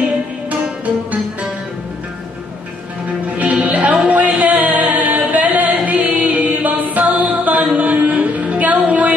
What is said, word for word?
الأولى بلدي بسلطن جو